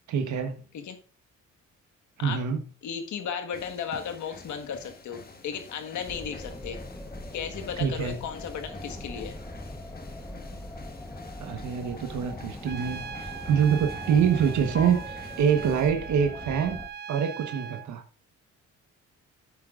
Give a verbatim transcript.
ठीक है। ठीक है, आप हम्म। एक ही बार बटन दबाकर बॉक्स बंद कर सकते हो, लेकिन अंदर नहीं देख सकते। कैसे पता ठीक है। करोगे कौन सा बटन किसके लिए है? अरे यार, ये तो थोड़ा ट्विस्टिंग है। मतलब देखो, तीन स्विचेस हैं, एक लाइट, एक फैन और एक कुछ नहीं करता।